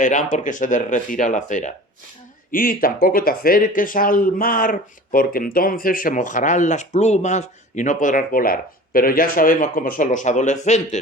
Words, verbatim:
verán porque se derretirá la cera. Y tampoco te acerques al mar, porque entonces se mojarán las plumas y no podrás volar. Pero ya sabemos cómo son los adolescentes.